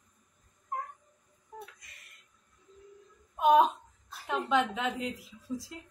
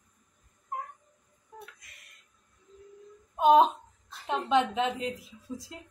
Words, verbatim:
ओह तब बदला दे दिया मुझे।